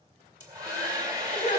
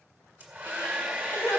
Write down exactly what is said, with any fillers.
(no speech)